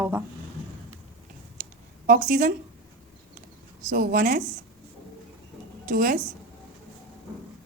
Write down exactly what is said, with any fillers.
होगा oxygen, so one S to S